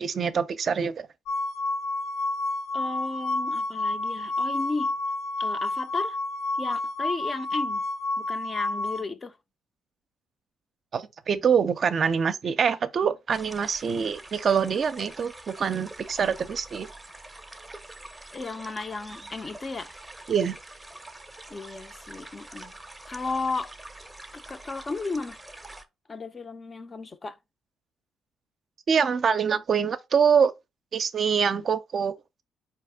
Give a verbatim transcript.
Disney atau Pixar juga. Oh, apalagi ya? Oh ini, uh, Avatar, yang tapi yang Eng, bukan yang biru itu. Oh, tapi itu bukan animasi. Eh, itu animasi Nickelodeon ya itu, bukan Pixar atau Disney. Yang mana yang Eng itu ya? Iya. Iya sih. Mm-mm. Kalau k- kalau kamu gimana? Ada film yang kamu suka? Sih yang paling aku inget tuh Disney yang Coco.